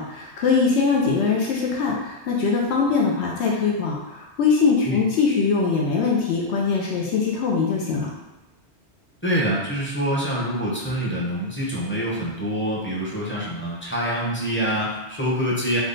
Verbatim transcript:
可以先让几个人试试看，那觉得方便的话再推广。微信群继续用也没问题，关键是信息透明就行了。对的，就是说像如果村里的农机种类有很多，比如说像什么插秧机啊、收割机